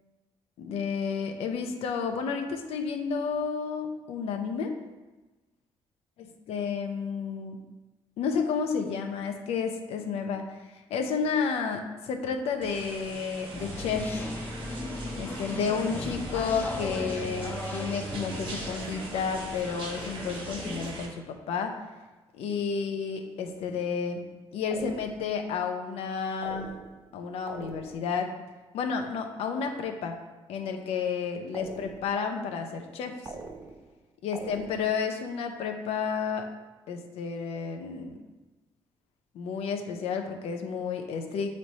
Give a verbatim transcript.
De, he visto, bueno, ahorita estoy viendo un anime. Este, mm, no sé cómo se llama, es que es, es nueva. Es una, se trata de, de chefs, este, de un chico que tiene como que su fondita, pero es un buen cocinero con su papá. Y este de, y él se mete a una, a una universidad, bueno, no, a una prepa en el que les preparan para ser chefs. Y este, pero es una prepa, este, muy especial porque es muy estricta